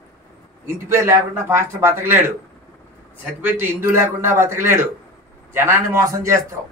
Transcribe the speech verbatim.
ఇంటి పేరు లేకుండా పాస్టర్ బతకలేడు, సర్టిఫికెట్ హిందూ లేకుండా బతకలేడు. జనాన్ని మోసం చేస్తావు.